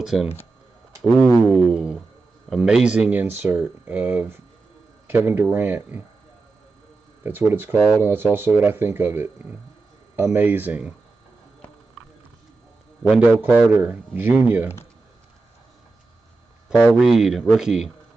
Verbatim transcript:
Ooh, amazing insert of Kevin Durant. That's what it's called, and that's also what I think of it. Amazing. Wendell Carter Junior Paul Reed, rookie.